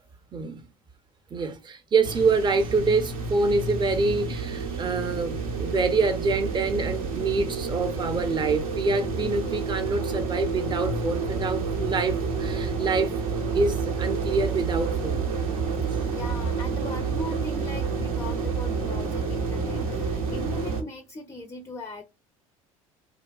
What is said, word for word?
Hmm. Yes, yes, you are right. Today's phone is a very, uh, very urgent and, and needs of our life. We are we, we cannot survive without phone. Without life, life is unclear without phone. Yeah, and one more thing, like we talked about browsing internet. Internet makes it easy to act